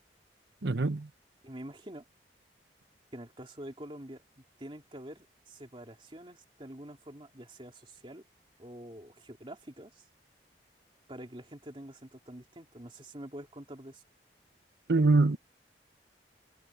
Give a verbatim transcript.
Ujú. Y me imagino que en el caso de Colombia tienen que haber separaciones de alguna forma, ya sea social o geográficas, para que la gente tenga acentos tan distintos. No sé si me puedes contar de eso. Mm,